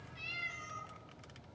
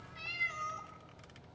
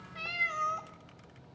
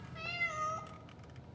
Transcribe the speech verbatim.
(no speech)